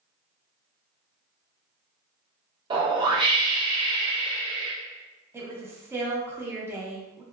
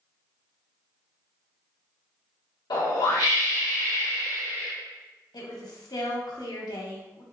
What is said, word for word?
It was a still, clear day. W